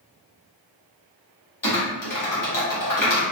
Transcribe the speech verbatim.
(no speech)